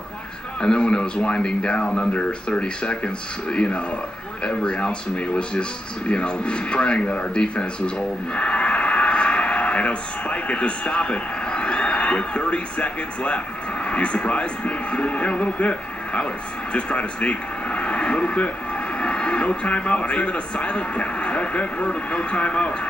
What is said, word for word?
And then when it was winding down under thirty seconds, you know, every ounce of me was just, you know, praying that our defense was holding it. And he'll spike it to stop it with thirty seconds left. You surprised? Yeah, a little bit. I was just trying to sneak. A little bit. No timeouts. Oh, even a silent count. That, that word of no timeouts.